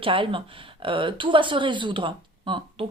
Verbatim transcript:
calme, euh, tout va se résoudre. Hein. Donc